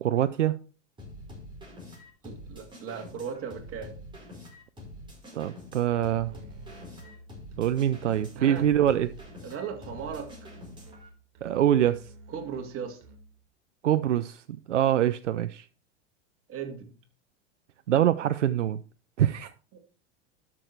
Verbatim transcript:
كرواتيا. لا, لا كرواتيا بالكاف. طب آه، قول مين طيب، في في ها دول ايه؟ غلب حمارك. قول يس. قبرص يا اسطى. قبرص، اه قشطة ماشي. ادي. دولة بحرف النون.